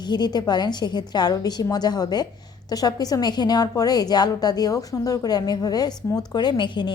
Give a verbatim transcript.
ঘি দিতে পারেন, সেক্ষেত্রে আরও বেশি মজা হবে। তো সব কিছু মেখে নেওয়ার পরে এই যে আলুটা দিয়েও সুন্দর করে আমি এভাবে স্মুথ করে মেখে নিই।